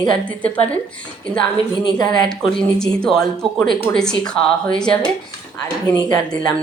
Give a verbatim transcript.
Vinegar দিতে পারেন, কিন্তু আমি ভিনেগার অ্যাড করিনি, যেহেতু অল্প করে করেছি খাওয়া হয়ে যাবে, আর ভিনেগার দিলাম না।